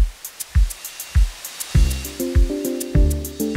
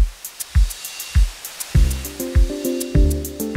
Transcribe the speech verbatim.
(no speech)